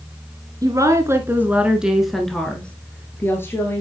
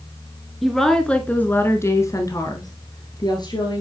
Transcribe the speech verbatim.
He rides like those latter-day centaurs, the Australian